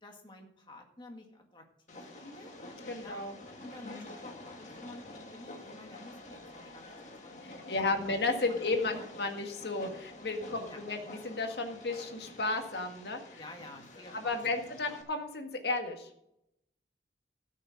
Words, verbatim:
dass mein Partner mich attraktiv findet. Genau. Und dann möchte ich auch, man bin doch immer der Ja, Männer sind eh manchmal nicht so willkommen, die sind da schon ein bisschen sparsam, ne? Ja, ja, sehr. Aber wenn sie dann kommen, sind sie ehrlich.